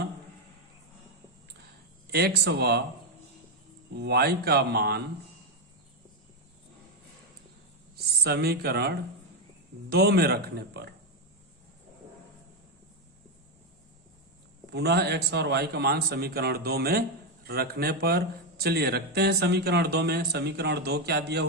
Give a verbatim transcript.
X व Y का मान समीकरण दो में रखने पर, पुनः एक्स और वाई का मान समीकरण दो में रखने पर, चलिए रखते हैं समीकरण दो में। समीकरण दो क्या दिया